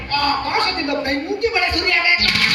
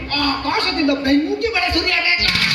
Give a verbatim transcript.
ಆಕಾಶದಿಂದ ಬೆಂಕಿ ಮಳೆ ಸುರಿಯಬೇಕು.